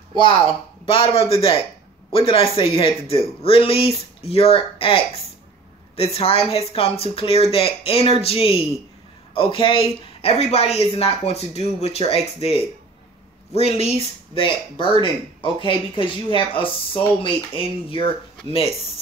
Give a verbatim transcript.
Wow. Bottom of the deck. What did I say you had to do? Release your ex. The time has come to clear that energy. Okay? Everybody is not going to do what your ex did. Release that burden. Okay? Because you have a soulmate in your midst.